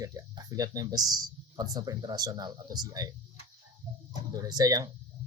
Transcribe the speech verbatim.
affiliate members First Travel International atau C I Indonesia yang